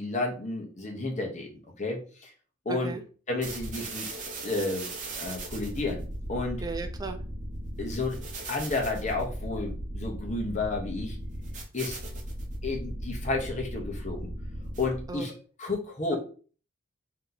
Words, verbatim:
Landen sind hinter denen, okay? Und Okay. damit sie nicht, äh, äh, kollidieren. Und Ja, ja, klar. so 'n anderer, der auch wohl so grün war wie ich, ist in die falsche Richtung geflogen. Und Oh. ich gucke hoch